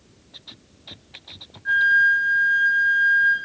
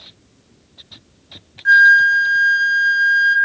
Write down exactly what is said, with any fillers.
(no speech)